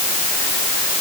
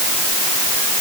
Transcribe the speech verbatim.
(no speech)